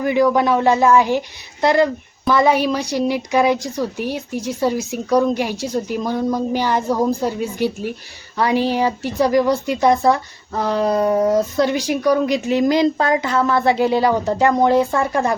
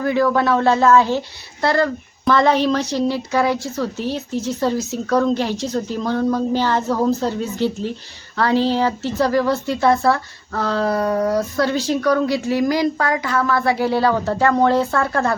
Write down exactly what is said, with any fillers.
Video बनवलेला आहे. तर मला ही मशीन नीट करायचीच होती, तिची सर्व्हिसिंग करून घ्यायचीच होती, म्हणून मग मी आज होम सर्व्हिस घेतली आणि तिचा व्यवस्थित असा सर्व्हिसिंग करून घेतली. मेन पार्ट हा माझा गेलेला होता, त्यामुळे सारखा धागा